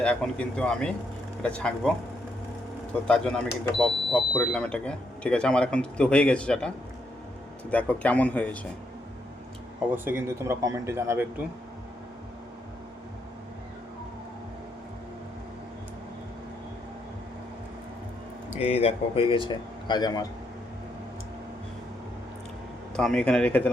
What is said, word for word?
এখন কিন্তু আমি এটা ছাঁকবো, তো তার জন্য আমি কিন্তু অফ অফ করে দিলাম এটাকে। ঠিক আছে, আমার এখন তো হয়ে গেছে চাটা। তো দেখো কেমন হয়েছে, অবশ্যই কিন্তু তোমরা কমেন্টে জানাবে একটু। এই দেখো হয়ে গেছে কাজ আমার। তো আমি এখানে রেখে দিলাম।